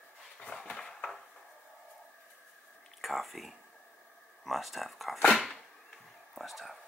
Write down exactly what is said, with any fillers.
Coffee. Must have coffee. Must have.